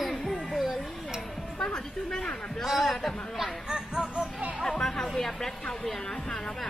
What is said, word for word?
เป็นบลูเบอร์รี่ปลาหอยที่ชื่อแม่หนักแบบเยอะเลยแต่มันอร่อยแต่ปลาคาเวียร์แบล็คคาเวียร์นะทานแล้วแบบ